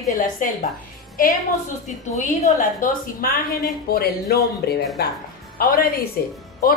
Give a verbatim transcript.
de la selva. Hemos sustituido las dos imágenes por el nombre, ¿verdad? Ahora dice,